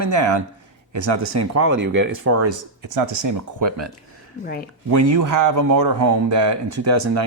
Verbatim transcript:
down, it's not the same quality you get as far as it's not the same equipment. Right. When you have a motorhome that in two thousand nineteen